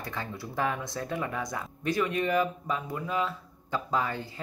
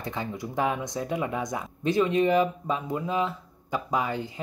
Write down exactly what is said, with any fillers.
thực hành của chúng ta nó sẽ rất là đa dạng. Ví dụ như bạn muốn tập bài